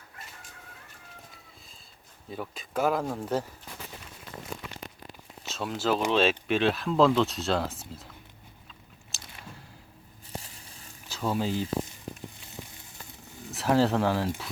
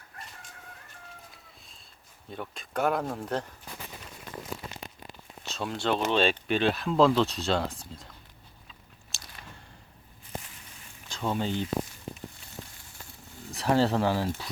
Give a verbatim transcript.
이렇게 깔았는데 점적으로 액비를 한 번도 주지 않았습니다. 처음에 이 산에서 나는